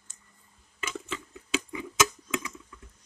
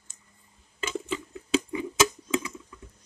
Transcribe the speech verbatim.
(no speech)